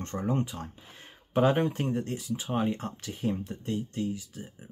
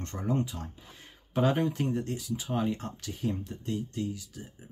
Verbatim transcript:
for a long time. But I don't think that it's entirely up to him that the, these the